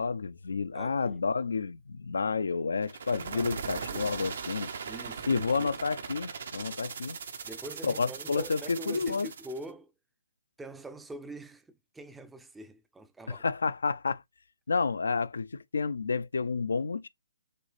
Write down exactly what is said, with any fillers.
Dogville. Ah, Dogville. É tipo as vilas de cachorro, algo assim. Isso. E vou anotar aqui. Vou anotar aqui. Depois você me conta como é que você ficou pensando sobre quem é você quando acabar. Não, acredito que tem, deve ter algum bom motivo.